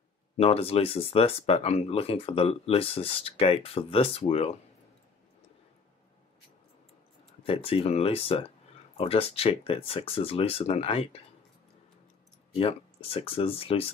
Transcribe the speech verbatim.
not as loose as this, but I'm looking for the loosest gate for this wheel. That's even looser. I'll just check that six is looser than eight. Yep, six is looser